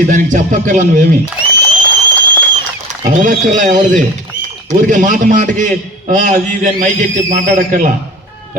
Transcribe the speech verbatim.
దానికి చెప్పక్కర్లా నువ్వేమి అరవక్కర్లా ఎవరిది ఊరికే మాట మాటకి ఇది అని మైకెత్తి మాట్లాడక్కర్లా